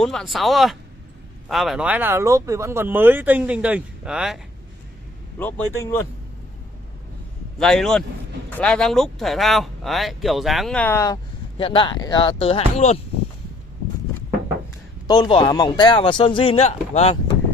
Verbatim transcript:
bốn vạn sáu thôi. À, phải nói là lốp thì vẫn còn mới tinh tinh tinh. Đấy. Lốp mới tinh luôn. Dày luôn. La răng đúc thể thao. Đấy, kiểu dáng uh, hiện đại uh, từ hãng luôn. Tôn vỏ mỏng te và sơn zin nữa. Vâng.